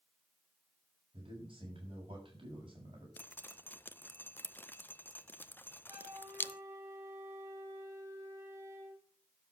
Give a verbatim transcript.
It didn't seem to know what to do as a matter of fact.